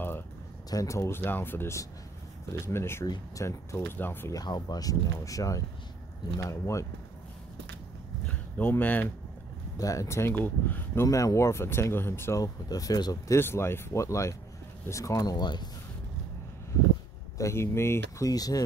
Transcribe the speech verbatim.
Uh, ten toes down for this for this ministry. Ten toes down for Yahweh Shai, no matter what. No man that entangle, no man warreth entangle himself with the affairs of this life. What life? This carnal life. That he may please him.